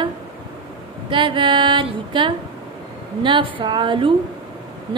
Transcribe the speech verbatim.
كذلك نفعل